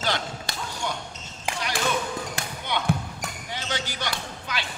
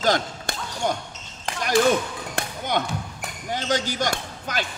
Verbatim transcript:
Come on. Come on. Never give up. Fight.